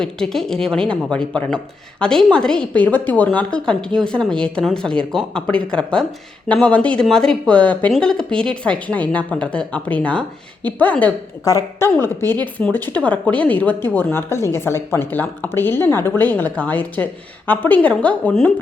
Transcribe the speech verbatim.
வெற்றிக்கு இறைவனை நம்ம வழிபடணும். அதே மாதிரி இப்போ இருபத்தி ஒரு நாட்கள் கண்டினியூஸாக நம்ம ஏற்றணும்னு சொல்லியிருக்கோம். அப்படி இருக்கிறப்ப நம்ம வந்து இது மாதிரி இப்போ பெண்களுக்கு பீரியட்ஸ் ஆயிடுச்சுன்னா என்ன பண்ணுறது அப்படின்னா, இப்போ அந்த கரெக்டாக உங்களுக்கு பீரியட்ஸ் முடிச்சுட்டு வரக்கூடிய அந்த இருபத்தி ஒரு நாட்கள் நீங்கள் செலக்ட் பண்ணிக்கலாம். அப்படி இல்லை நடுவில் எங்களுக்கு ஆயிடுச்சு அப்படிங்கிறவங்க ஒன்றும்